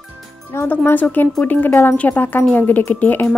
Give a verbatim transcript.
Nah, untuk masukin puding ke dalam cetakan yang gede-gede emang